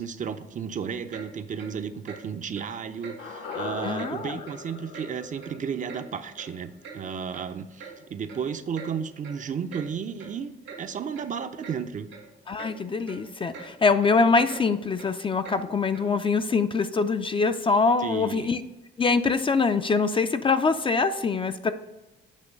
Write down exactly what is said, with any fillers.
misturar um pouquinho de orégano, temperamos ali com um pouquinho de alho. Hã, o bacon é Ah, sempre fe é sempre grelhado à parte, né. Hã, e depois colocamos tudo junto ali e é só mandar bala pra dentro. ai que delícia. É, o meu é mais simples, assim, eu acabo comendo um ovinho simples todo dia, só o ovinho Sim. e e é impressionante, eu não sei se pra você é assim, mas pra